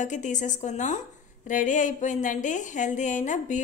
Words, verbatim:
తీసేసుకుందాం. రెడీ అయిపోయిందండి హెల్దీ అయిన